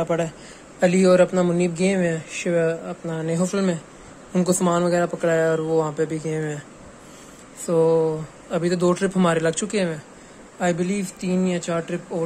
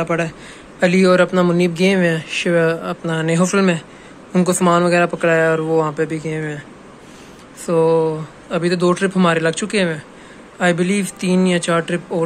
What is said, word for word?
पड़ा है। अली और अपना मुनीब गए हुए हैं अपना नेहोफल में, उनको सामान वगैरह पकड़ाया और वो वहाँ पे भी गए हुए हैं। सो so, अभी तो दो ट्रिप हमारे लग चुके हैं। आई बिलीव तीन या चार ट्रिप और